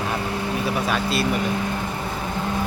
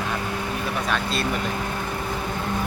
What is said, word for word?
มีแต่ภาษาจีนหมดเลย